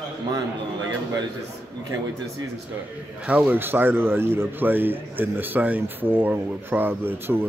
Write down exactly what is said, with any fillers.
Mind blowing. Like everybody's just, we can't wait till the season starts. How excited are you to play in the same form with probably two